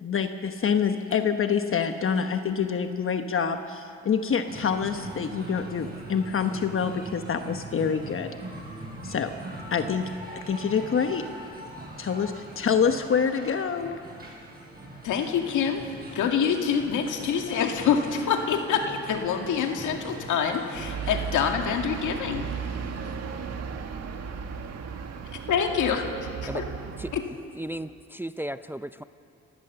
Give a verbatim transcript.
like the same as everybody said, Donna, I think you did a great job. And you can't tell us that you don't do impromptu well, because that was very good. So I think I think you did great. Tell us tell us where to go. Thank you, Kim. Go to YouTube next Tuesday, October twenty-ninth at one p m Central Time at Donna Bender Giving. Thank you. You mean Tuesday, October twentieth?